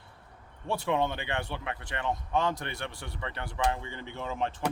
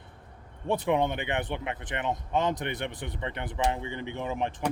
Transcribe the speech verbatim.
What's going on today, guys? Welcome back to the channel. On today's episode of Breakdowns of Brian, we're going to be going over my twenty